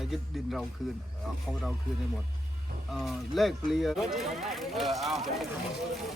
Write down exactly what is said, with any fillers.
ยึดดินเราคืนของเราคืนให้หมดแลกเปลี่ยน